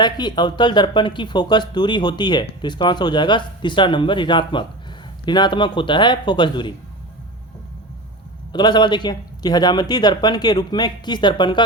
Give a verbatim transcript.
कि अवतल दर्पण की फोकस दूरी होती है, तो इसका आंसर हो जाएगा तीसरा नंबर ऋणात्मक ऋणात्मक होता है फोकस दूरी। अगला सवाल देखिए कि हजामती दर्पण के रूप में किस दर्पण का